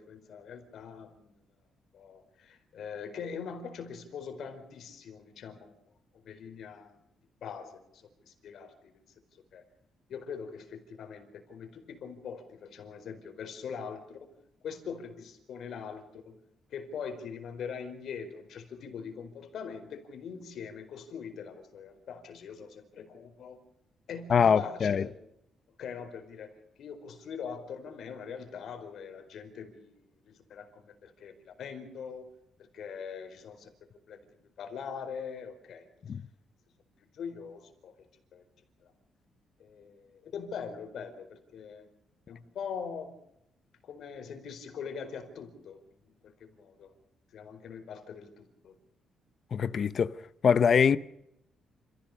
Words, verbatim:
questa realtà, un po', eh, che è un approccio che sposo tantissimo, diciamo, come linea di base, non so come spiegarti, nel senso che io credo che effettivamente come tu ti comporti, facciamo un esempio, verso l'altro, questo predispone l'altro, che poi ti rimanderà indietro un certo tipo di comportamento e quindi insieme costruite la vostra realtà. Cioè se io sono sempre cupo, è più ah, facile, ok, no? Per dire che io costruirò attorno a me una realtà dove la gente mi risuonerà con me perché mi lamento, perché ci sono sempre problemi di cui parlare, ok, se sono più gioioso, eccetera, eccetera. E, ed è bello, è bello, perché è un po' come sentirsi collegati a tutto, in qualche modo, siamo anche noi parte del tutto. Ho capito. Guarda, è